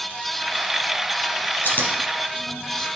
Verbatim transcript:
(no speech)